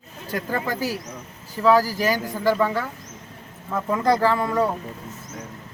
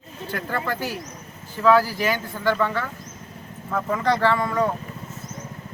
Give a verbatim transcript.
ఛత్రపతి శివాజీ జయంతి సందర్భంగా మా పొనకల్ గ్రామంలో